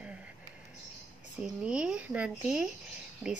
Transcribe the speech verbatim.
sini nanti di